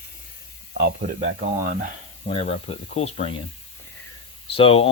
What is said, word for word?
I'll put it back on whenever I put the cool spring in. So